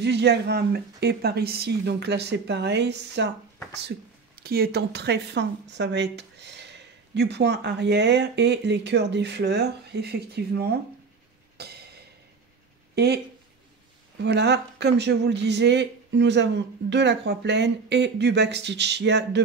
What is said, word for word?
du diagramme. Et par ici, donc là c'est pareil, ça, ce qui est en très fin, ça va être du point arrière et les cœurs des fleurs, effectivement. Et voilà, comme je vous le disais, nous avons de la croix pleine et du backstitch. Il y a deux